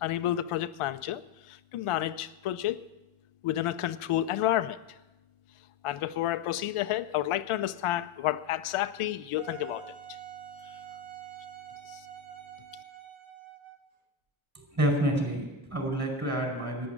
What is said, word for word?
enable the project manager to manage project within a controlled environment. And before I proceed ahead, I would like to understand what exactly you think about it. Definitely, I would like to add my